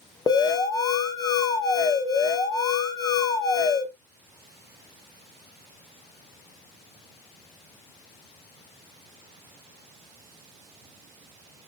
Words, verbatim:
(no speech)